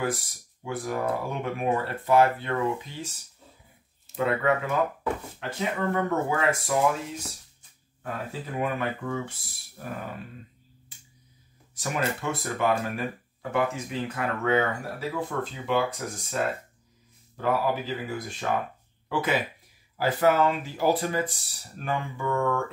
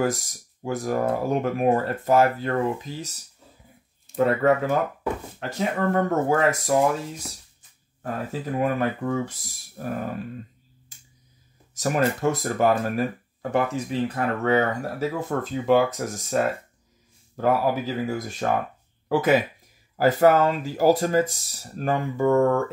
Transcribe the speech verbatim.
was was uh, a little bit more at five euro a piece, but I grabbed them up. I can't remember where I saw these. Uh, I think in one of my groups, um, someone had posted about them and then about these being kind of rare. They go for a few bucks as a set, but I'll, I'll be giving those a shot. Okay, I found the Ultimates number